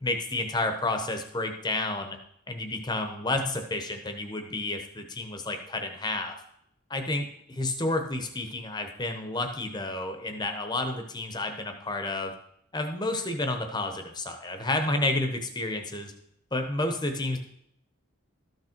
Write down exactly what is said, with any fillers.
makes the entire process break down and you become less efficient than you would be if the team was like cut in half. I think historically speaking, I've been lucky though, in that a lot of the teams I've been a part of have mostly been on the positive side. I've had my negative experiences, but most of the teams